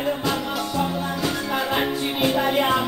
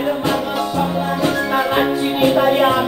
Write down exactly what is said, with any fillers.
Mga panglanis na ranching Italiano.